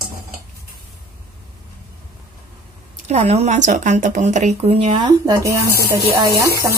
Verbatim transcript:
Lalu masukkan tepung terigunya tadi yang sudah diayak sama